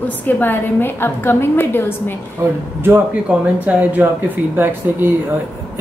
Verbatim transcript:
उसके बारे में अपकमिंग वीडियोस में। और जो आपके कमेंट्स आए, जो आपके फीडबैक्स थे कि